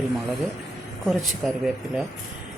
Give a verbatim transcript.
മുളക്, കുറച്ച് കറിവേപ്പില,